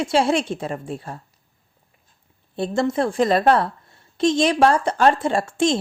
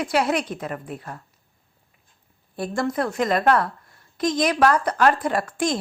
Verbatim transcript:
चेहरे की तरफ देखा। एकदम से उसे लगा कि ये बात अर्थ रखती है।